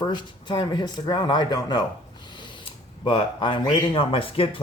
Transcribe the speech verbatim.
First time it hits the ground, I don't know. But I'm waiting on my skid plate.